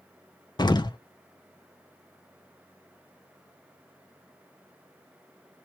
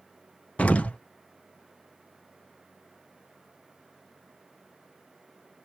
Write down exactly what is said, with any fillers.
(no speech)